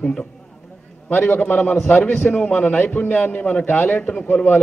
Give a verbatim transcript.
ఉంటాం. మరి ఒక మన మన సర్వీస్ను, మన నైపుణ్యాన్ని, మన టాలెంట్ను కొలవాలి.